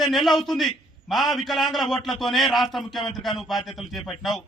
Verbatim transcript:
నెల అవుతుంది మా వికలాంగుల ఓట్లతోనే రాష్ట్ర ముఖ్యమంత్రిగా నువ్వు బాధ్యతలు చేపట్టినావు.